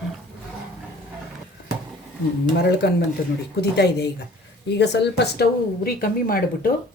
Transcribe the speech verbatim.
ಮರಳ್ಕೊಂಡು ಬಂತು ನೋಡಿ, ಕುದೀತಾ ಇದೆ ಈಗ. ಈಗ ಸ್ವಲ್ಪ ಸ್ಟವ್ ಉರಿ ಕಮ್ಮಿ ಮಾಡಿಬಿಟ್ಟು